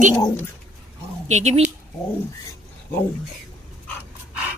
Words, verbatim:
Okay, give me.